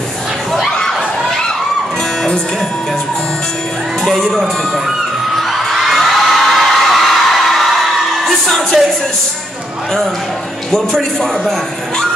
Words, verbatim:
That was good. You guys were calm for a second. Yeah, you don't have to be quiet. This song takes us, um, well, pretty far back, actually.